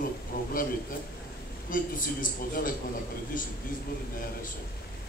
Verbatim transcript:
От проблемите, които си ги споделяхме на предишните избори, не е решен.